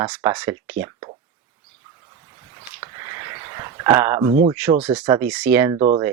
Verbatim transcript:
más pasa el tiempo. Uh, muchos están diciendo de